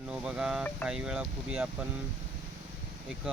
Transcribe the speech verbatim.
no बघा काही वेळापूर्वी आपण एक